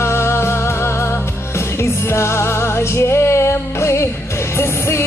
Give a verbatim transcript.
І знаєм ми, це